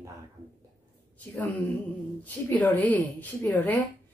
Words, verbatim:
나아갑니다. 지금 십일월이 십일월에